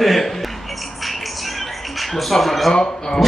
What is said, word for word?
What's up, my dog? Uh,